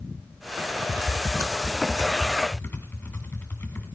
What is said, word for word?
(no speech)